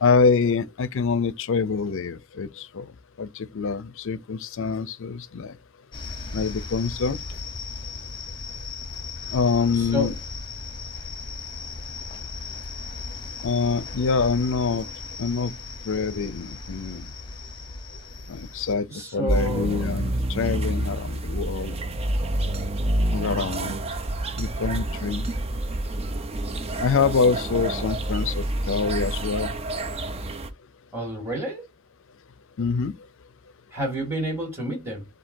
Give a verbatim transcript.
I I can only travel if it's for particular circumstances, like like the concert. So Um, uh, yeah, I'm not I'm not really you know, excited for the so idea of traveling around the world and around the country. I have also some friends of Italy as well. oh really? Mm-hmm. Have you been able to meet them?